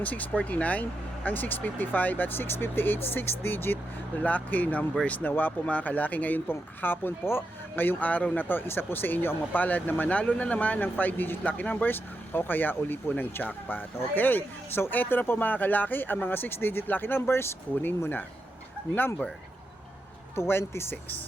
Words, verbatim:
six forty-nine, ang six fifty-five at six fifty-eight six digit lucky numbers. Nawa po mga kalaki, ngayon pong hapon po, ngayong araw na to, isa po sa inyo ang mapalad na manalo na naman ng five digit lucky numbers o kaya uli po ng jackpot. Okay, so eto na po mga kalaki, ang mga six digit lucky numbers, kunin mo na. Number twenty-six,